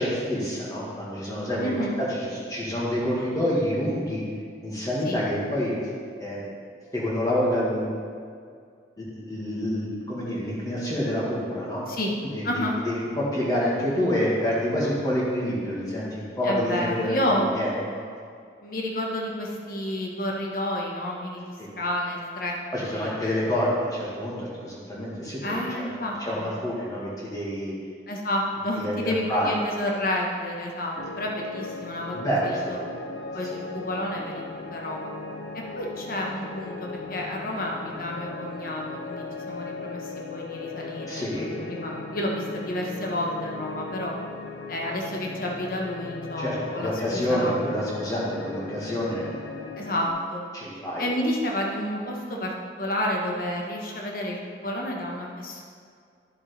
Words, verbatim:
stessa, no, quando ci sono sai nei Mh-mh. postaggi ci s ci sono dei corridoi lunghi in sanità Sì. che poi, ehm, seguono la o la l l l l come dire, l'inclinazione della curva, no, Sì. quindi ti Ah-ah. ti devi un po' piegare anche tu e perdi quasi un po' l'equilibrio, ti senti un po' È devi vero. tenere i Io piedi. mi ricordo di questi corridoi, no, pieni di Sì. scale Poi ci sono stretti anche delle porte a un certo punto perché son talmente sicuri, Eh, c'è c'è una infatti. fune, no, che ti devi che Esatto, ti ti devi devi praticamente fermare. sorreggere, Sì, esatto. Però è sì, sì. bellissimo una volta Bello, sì. salito poi sul cupolone vedi tutta Roma. E poi c'è un punto, perché a Roma abita mio cognato, quindi ci siamo ripromessi poi di risalire, come hai Sì. detto prima. Io l'ho vista diverse volte Roma, però, ehm, adesso che ci abita lui c'ho Certo, quella scusa quell'occasione quella scusante, quell'occasione Esatto. ci vai. E mi diceva di un posto particolare dove riesci a vedere il cupolone da una fes